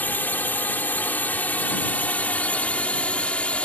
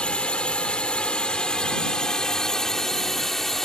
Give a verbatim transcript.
(no speech)